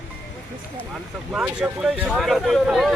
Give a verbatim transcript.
माणसं